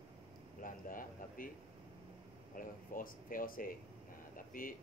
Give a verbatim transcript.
Belanda tapi oleh V O C. Nah, tapi